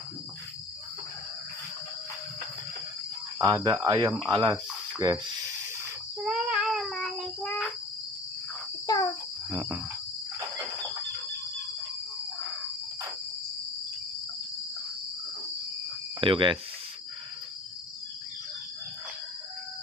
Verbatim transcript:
Ada ayam alas, guys. Mana ayam alasnya? Itu. Uh-uh. Ayo guys.